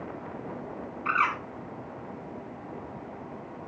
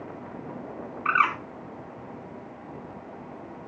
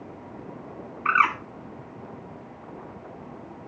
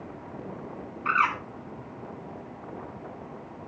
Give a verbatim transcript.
(no speech)